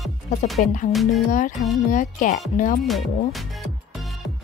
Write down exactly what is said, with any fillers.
ก็จะเป็นทั้งเนื้อทั้งเนื้อแกะเนื้อหมู